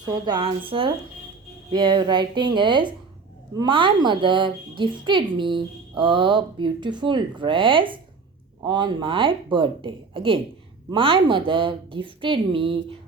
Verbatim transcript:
So the answer we are writing is, my mother gifted me a beautiful dress on my birthday. Again, my mother gifted me